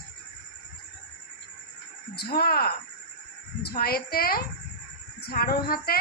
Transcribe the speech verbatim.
ঝ ঝয়েতে ঝাড়ু হাতে